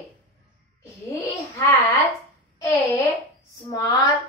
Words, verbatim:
He has a small